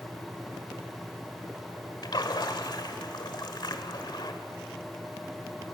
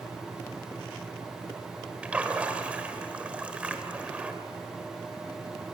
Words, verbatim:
(no speech)